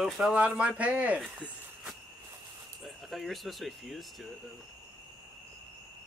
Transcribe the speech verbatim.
It fell out of my pants. I thought you were supposed to be fused to it, though.